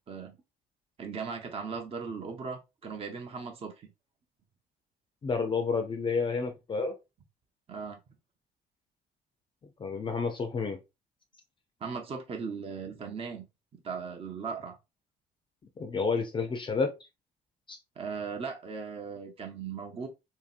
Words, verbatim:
فالجامعة كانت عاملاها في دار الأوبرا، كانوا جايبين محمد صبحي. دار الأوبرا دي اللي هي هنا في القاهرة؟ اه كانوا جايبين محمد صبحي مين؟ محمد صبحي ال- الفنان بتاع الأقرع. جوال يستلمكوا الشهادات؟ آه لا، آه كان موجود